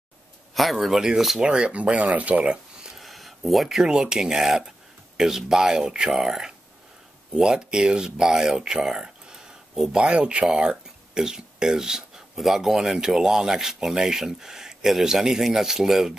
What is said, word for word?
Hi everybody, this is Larry up in Brandon, Minnesota. What you're looking at is biochar. What is biochar? Well, biochar is, is, without going into a long explanation, it is anything that's lived